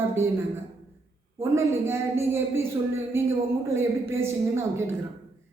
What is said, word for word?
அப்படின்னாங்க. ஒன்றும் இல்லைங்க, நீங்கள் எப்படி சொல்லு, நீங்கள் உங்கள் வீட்டில் எப்படி பேசுவீங்கன்னு அவன் கேட்டுக்கிறான்.